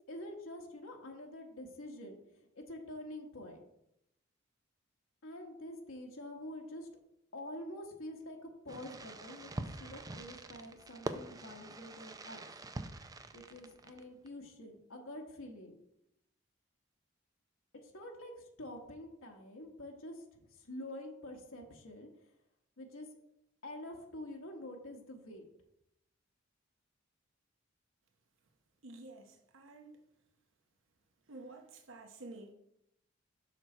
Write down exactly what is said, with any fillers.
isn't just, you know, another decision, it's a turning point. And this deja vu, it just almost feels like a pause button, which is, you know, placed by something wiser than us, which is an intuition, a gut feeling. It's not like stopping time, but just slowing perception, which is enough to, you know, notice the weight. Yes, and what's fascinating